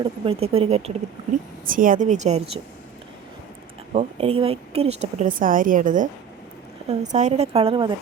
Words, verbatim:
കൊടുക്കുമ്പോഴത്തേക്ക് ഒരു കെട്ടെടുപ്പിൽ കൂടി ചെയ്യാമെന്ന് വിചാരിച്ചു. അപ്പോൾ എനിക്ക് ഭയങ്കര ഇഷ്ടപ്പെട്ടൊരു സാരിയാണിത്. സാരിയുടെ കളർ വന്നിട്ട്